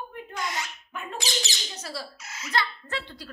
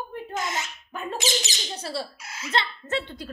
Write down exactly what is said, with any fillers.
भेटू आला भांडण करून तुझ्या संग जा जा तू तिकडे